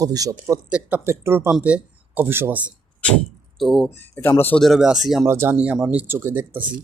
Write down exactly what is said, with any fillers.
Coffee shop, প্রত্যেকটা petrol পাম্পে coffee shop আছে। তো এটা আমরা সৌদি আরবে আসি, আমরা জানি, আমরা নিজ চোখে দেখতেছি।